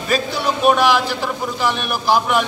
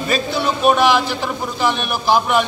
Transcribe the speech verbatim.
వ్యక్తులు కూడా చిత్రపురి కాలనీలో కాపురాలు